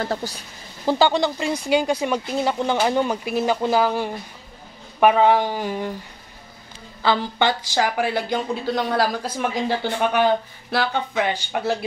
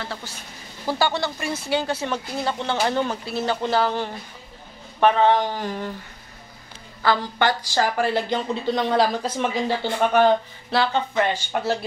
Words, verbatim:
Tapos punta ako ng Prince ngayon kasi magtingin ako ng ano, magtingin ako ng parang um, pot siya para ilagyan ko dito ng halaman kasi maganda to, nakaka, nakaka-fresh pag lagyan